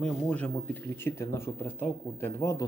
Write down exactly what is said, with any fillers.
Ми можемо підключити нашу приставку Т два до